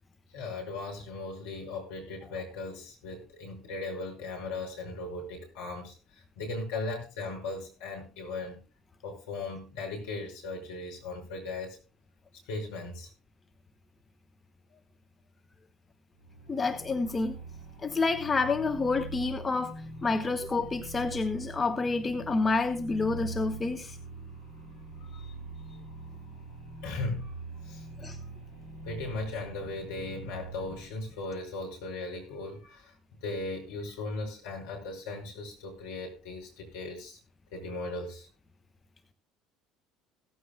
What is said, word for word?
Yeah, advanced remotely operated vehicles with incredible cameras and robotic arms. They can collect samples and even perform delicate surgeries on fragile specimens. That's insane. It's like having a whole team of microscopic surgeons operating a miles below the surface. Pretty much, and the way they map the ocean's floor is also really cool. They use sonars and other sensors to create these details, three D models.